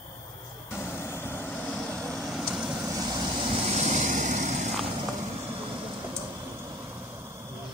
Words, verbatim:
(no speech)